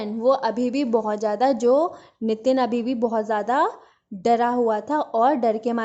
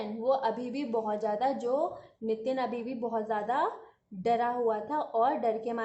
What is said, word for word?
वो अभी भी बहुत ज़्यादा जो नितिन अभी भी बहुत ज़्यादा डरा हुआ था और डर के मारे